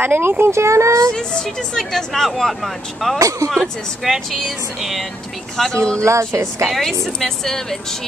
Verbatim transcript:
Got anything, Jana? She's, she just like does not want much. All she wants is scratchies and to be cuddled. She loves her scratchies. She's very submissive, and she